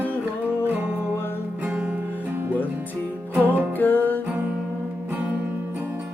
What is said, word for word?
รอวันวันที่พบกัน